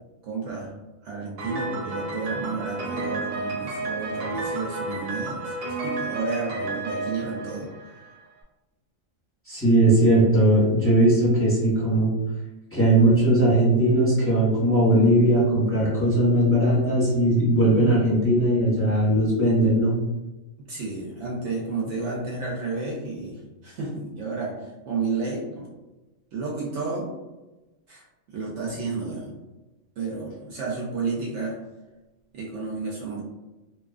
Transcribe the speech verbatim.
compra Argentina porque le queda más barato y ahora como que se ha vuelto a precio de su moneda. Ahora de aquí llevan todo. Sí, es cierto. Yo he visto que sí, como que hay muchos argentinos que van como a Bolivia a comprar cosas más baratas y vuelven a Argentina y allá los venden, ¿no? Sí, antes, como te digo, antes era al revés y, y ahora con mi ley, loco y todo, lo está haciendo. ¿Verdad? Pero, o sea, sus políticas económicas son